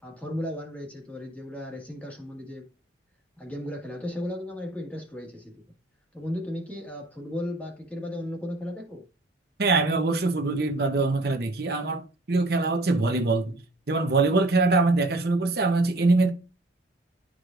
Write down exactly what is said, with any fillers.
Formula one রয়েছে, তো যেগুলো রেসিং কার সম্বন্ধে যে গেমগুলো খেলা হতো সেগুলো কিন্তু আমার একটু ইন্টারেস্ট রয়েছে সেদিকে। তো বন্ধু তুমি কি আহ, ফুটবল বা ক্রিকেট বাদে অন্য কোনো খেলা দেখো? হ্যাঁ, আমি অবশ্যই ফুটবল ক্রিকেট বাদে অন্য খেলা দেখি। আমার প্রিয় খেলা হচ্ছে ভলিবল। যেমন ভলিবল খেলাটা আমি দেখা শুরু করছি, আমি হচ্ছে এনিমে